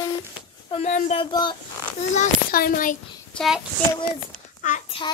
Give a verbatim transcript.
remember, but the last time I checked it was at ten.